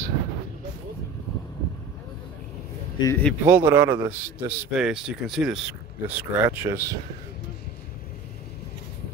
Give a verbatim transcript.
He, he pulled it out of this, this space. You can see this, the scratches.